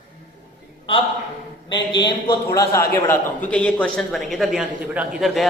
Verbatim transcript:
अब मैं गेम को थोड़ा सा आगे बढ़ाता हूं क्योंकि ये क्वेश्चंस बनेंगे। इधर ध्यान दीजिए बेटा, इधर गया